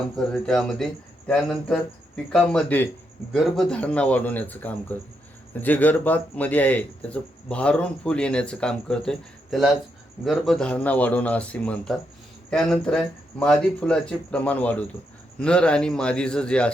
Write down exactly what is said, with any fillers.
काम करते त्यामध्ये. त्यानंतर पिकांमध्ये गर्भधारणा वाढवण्याचं काम करते. जे गर्भामध्ये आहे त्याचं भारून फूल येण्याचं काम करते, त्यालाच गर्भधारणा वाढवणं असे म्हणतात. त्यानंतर आहे मादी फुलाचे प्रमाण वाढवतो. नर आणि मादीचं जे